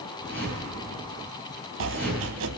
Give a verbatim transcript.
(no speech)